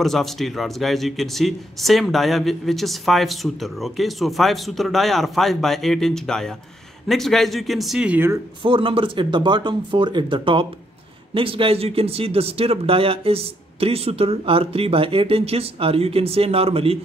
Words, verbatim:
of steel rods. Guys, you can see same dia which is five suture. Okay, so five suture dia or five by eight inch dia. Next guys, you can see here four numbers at the bottom, four at the top. Next guys, you can see the stirrup dia is three suture or three by eight inches, or you can say normally